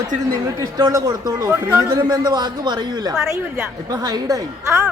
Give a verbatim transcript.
നിങ്ങൾക്ക് ഇഷ്ടമുള്ള കൊടുത്തോളൂ. ശ്രീധരം എന്ന വാക്ക് പറയൂല പറയൂല ഇപ്പൊ ഹൈഡായി.